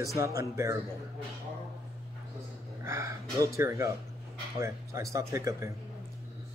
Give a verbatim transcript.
It's not unbearable. A little tearing up. Okay, so I stopped hiccuping.